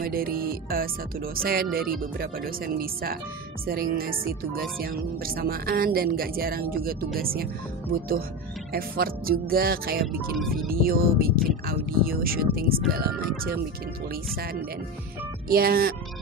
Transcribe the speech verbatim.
dari uh, satu dosen, dari beberapa dosen bisa sering ngasih tugas yang bersamaan, dan gak jarang juga tugasnya butuh effort juga, kayak bikin video, bikin audio, syuting segala macam, bikin tulisan, dan ya